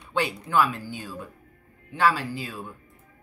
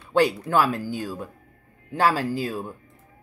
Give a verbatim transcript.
Wait, no, I'm a noob. No, I'm a noob.